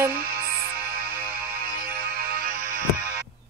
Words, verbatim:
friends.